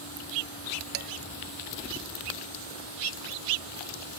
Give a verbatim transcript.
(no speech)